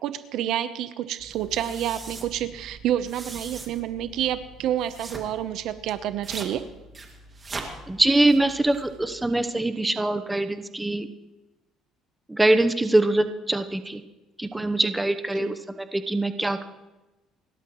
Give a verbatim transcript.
कुछ क्रियाएँ की, कुछ सोचा या आपने कुछ योजना बनाई अपने मन में कि अब क्यों ऐसा हुआ और मुझे अब क्या करना चाहिए? जी, मैं सिर्फ़ उस समय सही दिशा और गाइडेंस की गाइडेंस की ज़रूरत चाहती थी, कि कोई मुझे गाइड करे उस समय पे कि मैं क्या